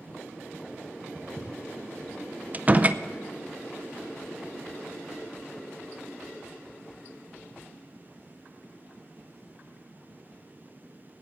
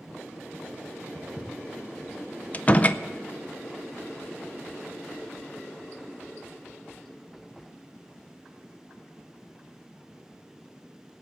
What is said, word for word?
(no speech)